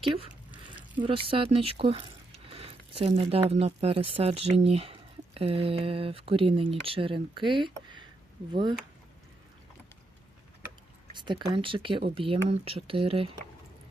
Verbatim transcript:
в розсадничку. Це недавно пересаджені е, вкорінені черенки в стаканчики об'ємом чотири